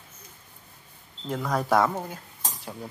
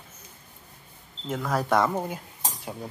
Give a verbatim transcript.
nhân hai mươi tám không nhé.